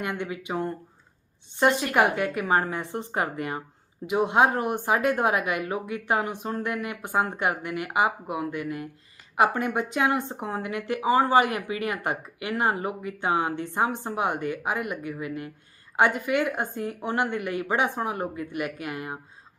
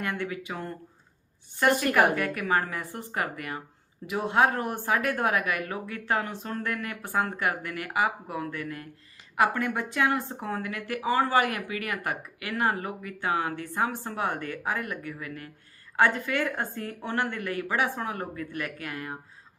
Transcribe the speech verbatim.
ਦੇ ਵਿੱਚੋਂ ਸਤਿ ਸ਼੍ਰੀ ਅਕਾਲ ਕਹਿ ਕੇ ਮਨ ਮਹਿਸੂਸ ਕਰਦੇ ਹਾਂ, ਜੋ ਹਰ ਰੋਜ਼ ਸਾਡੇ ਦੁਆਰਾ ਗਾਏ ਲੋਕ ਗੀਤਾਂ ਨੂੰ ਸੁਣਦੇ ਨੇ, ਪਸੰਦ ਕਰਦੇ ਨੇ, ਆਪ ਗਾਉਂਦੇ ਨੇ, ਆਪਣੇ ਬੱਚਿਆਂ ਨੂੰ ਸਿਖਾਉਂਦੇ ਨੇ ਤੇ ਆਉਣ ਵਾਲੀਆਂ ਪੀੜ੍ਹੀਆਂ ਤੱਕ ਇਹਨਾਂ ਲੋਕ ਗੀਤਾਂ ਦੀ ਸਾਂਭ ਸੰਭਾਲ ਦੇ ਆਰੇ ਲੱਗੇ ਹੋਏ ਨੇ। ਅੱਜ ਫਿਰ ਅਸੀਂ ਉਹਨਾਂ ਦੇ ਲਈ ਬੜਾ ਸੋਹਣਾ ਲੋਕ ਗੀਤ ਲੈ ਕੇ ਆਏ ਹਾਂ।